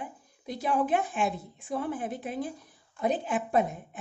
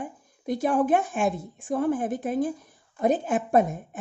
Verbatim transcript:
तो ये क्या हो गया? हैवी। इसको हम हैवी कहेंगे। और एक एप्पल है,